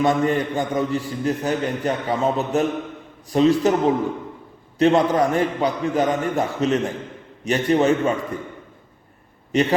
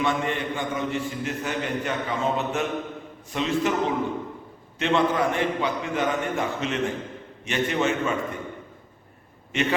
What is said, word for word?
माननीय एकनाथरावजी शिंदे साहेब यांच्या कामाबद्दल सविस्तर बोललो, ते मात्र अनेक बातमीदारांनी दाखविले नाही, याचे वाईट वाटते। एका